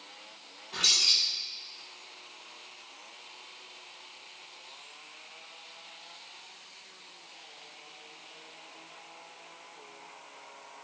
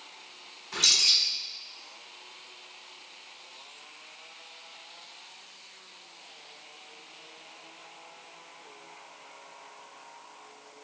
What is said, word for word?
(no speech)